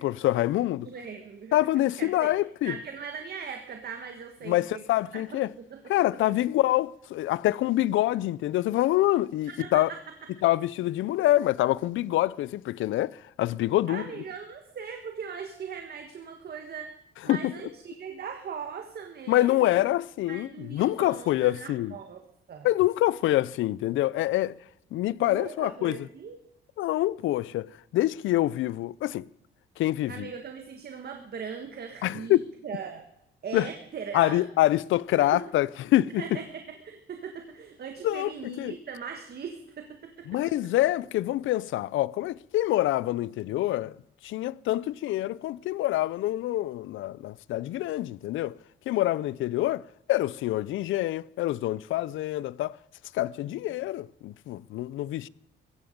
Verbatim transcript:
Professor Raimundo? Lembro. Tava nesse Eu sei. Não, naipe. porque não é da minha época, tá? Mas eu sei de Mas você quem você sabe quem tá que é? falando. Cara, tava igual. Até com bigode, entendeu? Você fala, mano, e, e, tava, e tava vestido de mulher, mas tava com bigode, coisa assim, porque, né? As bigodudas. Amiga, eu não sei, porque eu acho que remete uma coisa mais antiga e da roça Mas não mesmo. era assim. Mas minha Nunca avó foi era da assim. Mas roça. nunca foi assim, entendeu? É, é- me parece uma Nunca foi coisa. assim? Não, poxa. Desde que eu vivo. Assim, quem vivia. Amiga, eu tô me sentindo uma branca, rica, Ari- hétera, aristocrata. Não, porque. antifeminista, machista. Mas é, porque vamos pensar, ó, como é que quem morava no interior tinha tanto dinheiro quanto quem morava no, no- na, na cidade grande, entendeu? Quem morava no interior era o senhor de engenho, era os donos de fazenda, tal. Esses caras tinham dinheiro, tipo, não, não vestia.